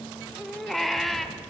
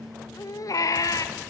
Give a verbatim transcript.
(no speech)